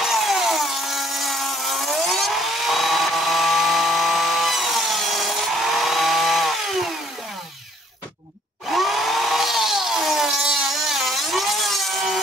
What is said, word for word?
(no speech)